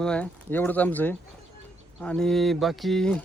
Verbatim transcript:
एवढंच आमचं आहे आणि बाकी